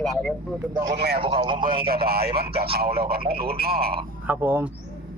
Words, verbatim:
หลายคนพูดเป็นบอกคุณแม่พวกเขามาเบิ่งก็ได้มันกับเขาแล้วกับมันรุดเนาะครับผม